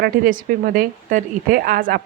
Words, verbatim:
मराठी रेसिपीमध्ये. तर इथे आज आप